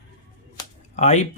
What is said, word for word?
I